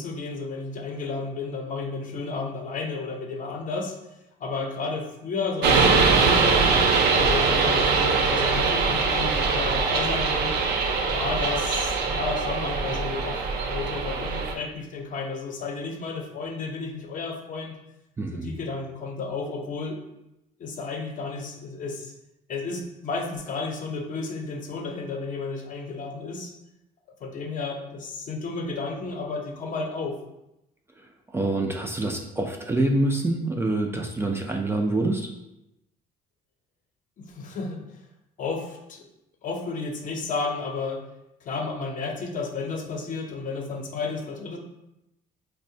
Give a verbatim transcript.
zu gehen. So, wenn ich eingeladen bin, dann mache ich mir 'n schönen Abend alleine oder mit jemand anders. Aber grade früher, so war das ja schon also, befremd mich denn keiner. Also, seid ihr nicht meine Freunde, bin ich nicht euer Freund. So die Mhm. Gedanken kommen da auf, obwohl es da eigentlich gar nicht es es es ist meistens gar nicht so 'ne böse Intention dahinter, wenn jemand nicht eingeladen ist. Von dem her, das sind dumme Gedanken, aber die kommen halt auf. Und hast du das oft erleben müssen, äh, dass du da nicht eingeladen wurdest? Oft oft würde ich jetzt nicht sagen, aber klar, man man merkt sich das, wenn das passiert und wenn das dann zweites oder dritte